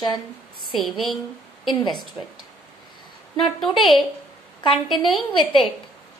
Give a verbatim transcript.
saving, investment. Now today, continuing with it,